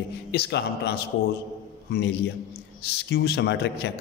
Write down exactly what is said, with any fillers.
इसका हम ट्रांसपोज हमने लिया स्क्यू सिमेट्रिक चेक